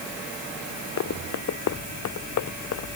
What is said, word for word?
(no speech)